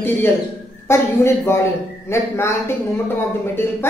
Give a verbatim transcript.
material per unit volume. Net magnetic momentum of the material per